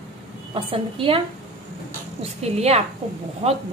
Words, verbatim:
पसंद किया उसके लिए आपको बहुत